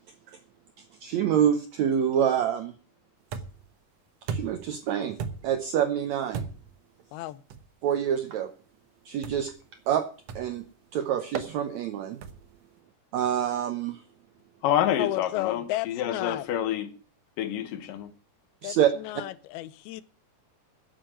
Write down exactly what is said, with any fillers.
she moved to um, she moved to Spain at seventy-nine. Wow. Four years ago. She just upped and took off. She's from England. Um, oh, I know you're talking so about. She has not, a fairly big YouTube channel. That's set, not a huge